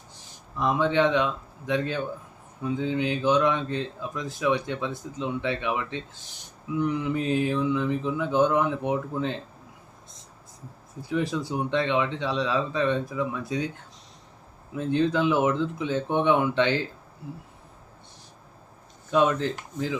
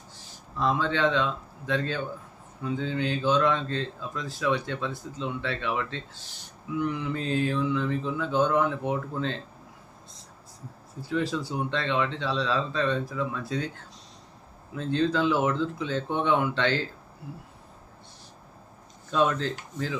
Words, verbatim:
అమర్యాద జరిగే ముందు మీ గౌరవానికి అప్రతిష్ట వచ్చే పరిస్థితులు ఉంటాయి. కాబట్టి మీ ఉన్న మీకున్న గౌరవాన్ని పోగొట్టుకునే సిచ్యువేషన్స్ ఉంటాయి. కాబట్టి చాలా జాగ్రత్తగా వహించడం మంచిది. మీ జీవితంలో ఒడిదుడుకులు ఎక్కువగా ఉంటాయి. కాబట్టి మీరు